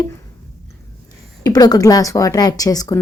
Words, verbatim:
ఇప్పుడు ఒక glass water add చేసుకున్నాను.